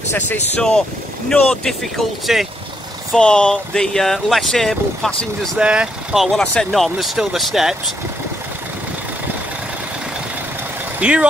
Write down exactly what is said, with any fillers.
So no difficulty for the uh, less able passengers there. Oh, well, I said none, there's still the steps. You